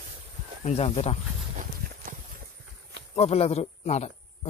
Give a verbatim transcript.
അഞ്ചാമത്തെ കേട്ടോ, കുഴപ്പമില്ലാത്തൊരു നാടൻ